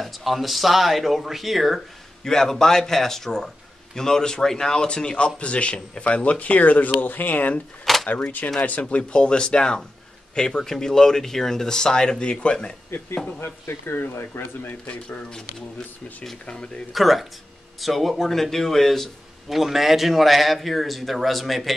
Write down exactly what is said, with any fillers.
On the side over here, you have a bypass drawer. You'll notice right now it's in the up position. If I look here, there's a little hand. I reach in, I simply pull this down. Paper can be loaded here into the side of the equipment. If people have thicker, like resume paper, will this machine accommodate it? Correct. So what we're going to do is, we'll imagine what I have here is either resume paper